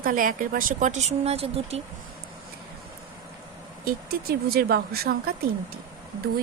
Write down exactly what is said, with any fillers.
তাহলে একের পাশে কটি শূন্য আছে? দুটি। একটি ত্রিভুজের বাহু সংখ্যা তিনটি। দুই